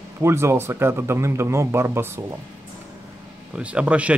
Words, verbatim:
пользовался когда-то давным-давно барбасолом. То есть обращать